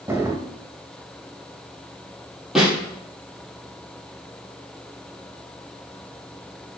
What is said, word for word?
(no speech)